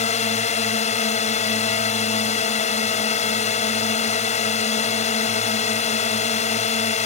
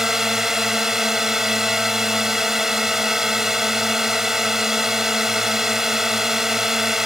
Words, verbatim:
(no speech)